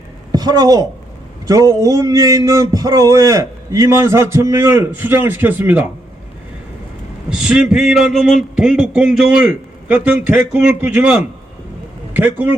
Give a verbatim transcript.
팔화호, 저 오음리에 있는 팔화호에 이만 사천 명을 수장을 시켰습니다. 시진핑이라는 놈은 동북공정을 같은 개꿈을 꾸지만 개꿈을